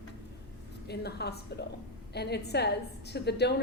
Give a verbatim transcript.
in the hospital. And it says, to the donor